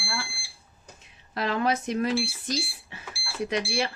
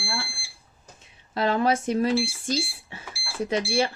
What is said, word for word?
Voilà. Alors moi c'est menu six, c'est-à-dire